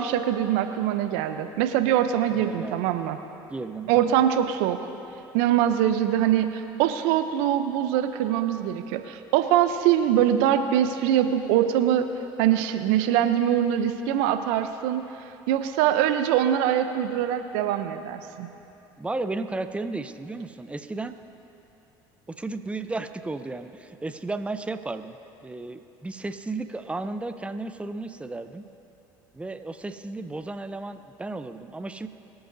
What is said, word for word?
şaka duydun, aklıma ne geldi? Mesela bir ortama girdin, tamam mı? Girdim. Ortam çok soğuk. İnanılmaz derecede hani o soğukluğu, buzları kırmamız gerekiyor. Ofansif, böyle dark bir espri yapıp ortamı hani neşelendirme uğruna riske mi atarsın? Yoksa öylece onlara ayak uydurarak devam mı edersin? Var ya, benim karakterim değişti biliyor musun? Eskiden o çocuk büyüdü artık oldu yani. Eskiden ben şey yapardım. E, bir sessizlik anında kendimi sorumlu hissederdim. Ve o sessizliği bozan eleman ben olurdum. Ama şimdi